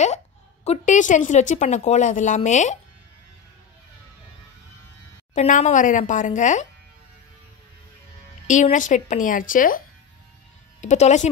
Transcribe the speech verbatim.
குட்டி ஸ்டென்சில் வச்சு பண்ண கோலம் அது எல்லாமே. இப்போ நாம வரைகிறேன் பாருங்கள். ஈவனாக ஸ்ப்ரெட் பண்ணியாச்சு. இப்போ துளசி